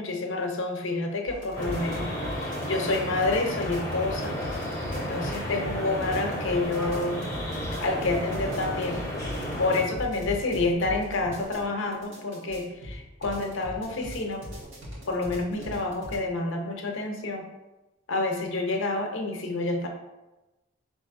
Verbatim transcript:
Muchísima razón, fíjate que por lo menos yo soy madre y soy esposa, entonces tengo un hogar al que yo, al que atender también. Por eso también decidí estar en casa trabajando, porque cuando estaba en oficina, por lo menos mi trabajo que demanda mucha atención, a veces yo llegaba y mis hijos ya estaban.